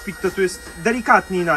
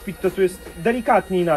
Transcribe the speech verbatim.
pід to tu jest delikatnie inaczej.